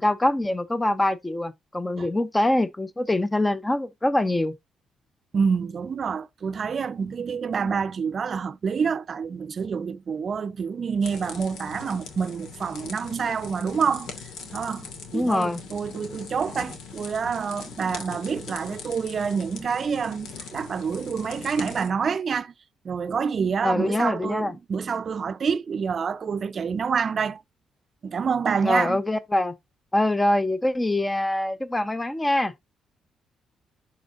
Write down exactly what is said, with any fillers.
cao cấp vậy mà có ba ba triệu à, còn bệnh viện quốc tế thì số tiền nó sẽ lên rất rất là nhiều. Ừ, đúng rồi, tôi thấy cái cái cái ba ba triệu đó là hợp lý đó, tại mình sử dụng dịch vụ kiểu như nghe bà mô tả mà một mình một phòng năm sao mà, đúng không? Đó. Đúng rồi. Tôi tôi tôi chốt đây, tôi bà bà viết lại cho tôi những cái, lát bà gửi tôi mấy cái nãy bà nói nha. Rồi có gì á, bữa sau tôi, bữa sau tôi hỏi tiếp, bây giờ tôi phải chạy nấu ăn đây. Cảm ơn bà nha. Rồi ok bà. Ừ rồi, vậy có gì chúc bà may mắn nha.